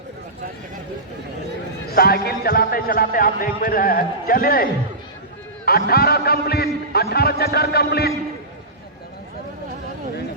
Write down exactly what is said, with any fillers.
Cycle चलाते चलाते आप देख में रहे हैं। चलिए अठारह कंप्लीट, अठारह चक्कर कंप्लीट।